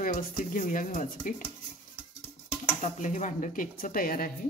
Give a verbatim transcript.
व्यवस्थित घेऊया गव्हाचं पीठ. आता आपलं हे भांडं केकचं तयार आहे.